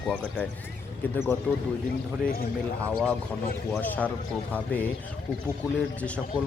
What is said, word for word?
কুয়াকাটায়। কিন্তু গত দুই দিন ধরে হিমেল হাওয়া, ঘন কুয়াশার প্রভাবে উপকূলের যে সকল